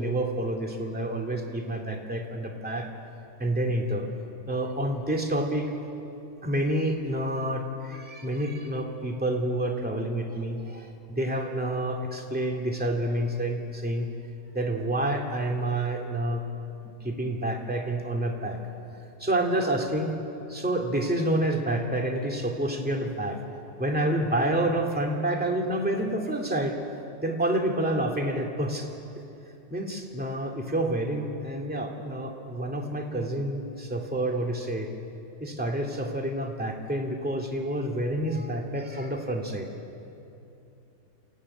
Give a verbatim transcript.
never follow this rule. I always keep my backpack on the back and then enter. Uh, on this topic, many uh, many uh, people who were traveling with me, they have uh, explained disagreements, saying, saying that why am I uh, keeping backpacking on my back. So I'm just asking. So this is known as backpack, and it is supposed to be on the back. When I will buy on a front pack, I will now wear it the front side. Then all the people are laughing at that person. Means uh, if you're wearing, and yeah, uh, one of my cousin suffered, what to say, he started suffering a back pain because he was wearing his backpack from the front side.